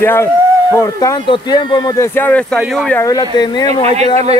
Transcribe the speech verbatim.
Ya por tanto tiempo hemos deseado esta lluvia, hoy la tenemos, hay que darle